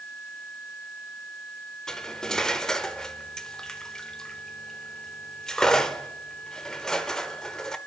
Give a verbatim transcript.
(no speech)